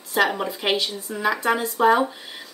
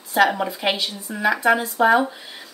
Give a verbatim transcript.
certain modifications and that done as well.